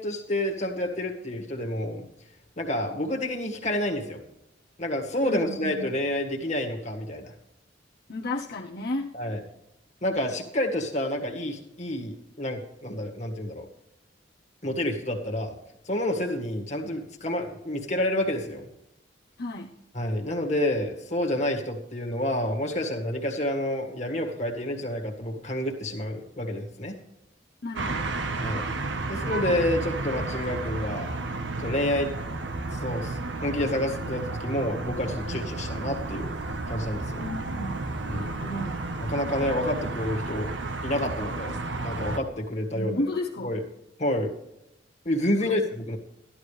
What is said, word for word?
としてちゃんとやってるっていう人でも、なんか僕的に惹かれないんですよ。なんかそうでもしないと恋愛できないのかみたいな。確かにね。はい。なんかしっかりとした、なんかいい、いい、なん、なんだろう、なんて言うんだろう。モテる人だったら、そんなのせずにちゃんとつかま、見つけられるわけですよ。はい。はい。なので、そうじゃない人っていうのは、もしかしたら何かしらの闇を抱えているんじゃないかと僕、勘ぐってしまうわけですね。なるほど。はい。ですので、ちょっとマッチングアプリは、その恋愛、そう、本気で探すってやった時も、僕はちょっと躊躇したなっていう感じなんですよ。うん、なかなかね、分かってくれる人いなかったので、なんか分かってくれたようで。本当ですか？はい。はい。え、全然いないですよ、僕の。